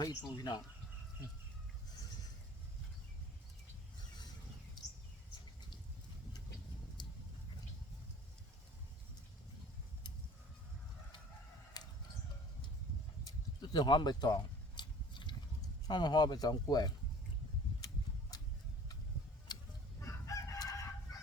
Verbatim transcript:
อีปูพี่น้องจะหอมใบตองหอมหอมใบตองกล้วย